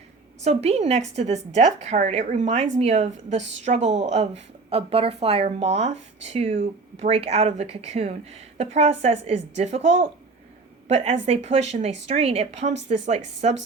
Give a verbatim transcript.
So being next to this death card, it reminds me of the struggle of a butterfly or moth to break out of the cocoon. The process is difficult, but as they push and they strain, it pumps this like substance